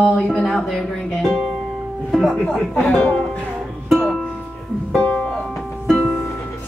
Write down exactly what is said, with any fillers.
Oh, you've been out there drinking. Yeah.